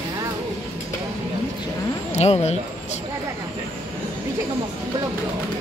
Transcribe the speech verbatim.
Oh, baik. Ini cik ngomong, belum belum.